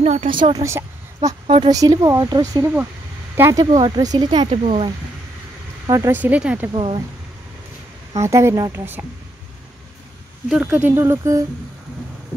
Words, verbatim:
autorickshaw autorickshaw വാ ഓട്ടോറിക്ഷയിൽ പോവാം ഓട്ടോറിക്ഷയിൽ പോവാം ടാറ്റ പോവാം ഓട്ടോറിക്ഷയിൽ ടാറ്റ പോവാൻ ഓട്ടോറിക്ഷയിൽ ടാറ്റ പോവാൻ അതാ വരുന്ന ഓട്ടോറിക്ഷ ഇതെടുക്കതിൻ്റെ ഉള്ളിലേക്ക്